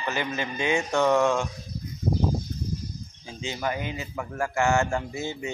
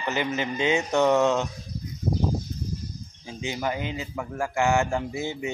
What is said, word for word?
Kulimlim dito. Hindi mainit maglakad ang bibi.